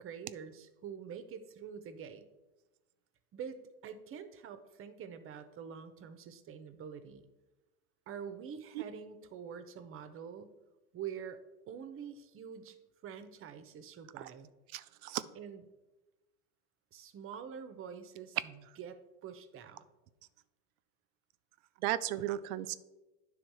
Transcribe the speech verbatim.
creators who make it through the gate. But I can't help thinking about the long term sustainability. Are we heading towards a model where only huge franchises survive and smaller voices get pushed out? That's a real concern.